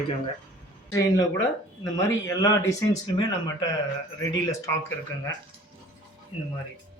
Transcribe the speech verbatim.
ஓகேங்க. ட்ரெயினில் கூட இந்த மாதிரி எல்லா டிசைன்ஸ்லையுமே நம்மகிட்ட ரெடியில் ஸ்டாக் இருக்குங்க. இந்த மாதிரி